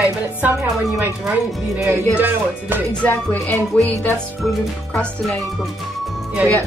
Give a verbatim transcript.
But it's somehow when you make your own video, you don't know what to do. Exactly, and we, that's, we've been procrastinating for, yeah, we